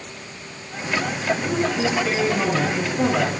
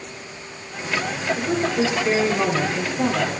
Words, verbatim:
This very moment is over.